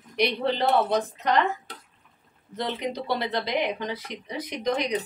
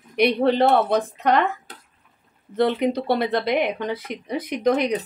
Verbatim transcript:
এই হলো অবস্থা। জল কিন্তু কমে যাবে, এখনো সিদ্ধ হয়ে গেছে।